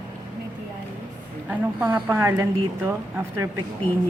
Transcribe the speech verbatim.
Anong pang pangalan dito after pectinia?